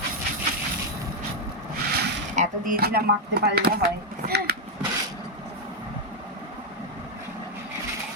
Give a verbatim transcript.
এত দিয়ে দিলাম, মাখতে পারলে হয়।